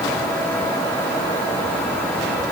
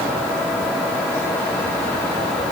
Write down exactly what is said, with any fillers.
(no speech)